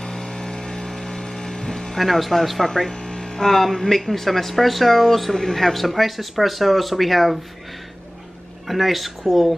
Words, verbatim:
I know, it's loud as fuck, right? Um, making some espresso, so we can have some iced espresso, so we have a nice cool